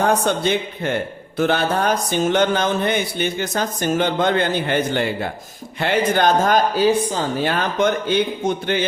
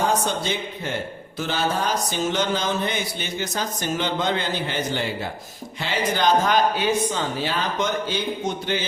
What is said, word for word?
Radha subject है तो Radha singular noun है, इसलिए इसके साथ सिंगुलर वर्ब यानी हैज लगेगा। हैज राधा ए सन, यहाँ पर एक पुत्र